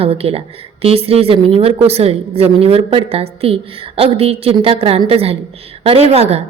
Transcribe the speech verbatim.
धाव केला. ती स्त्री जमिनीवर कोसळली. जमिनीवर पडताच ती अगदी चिंताक्रांत झाली. अरे वाघा,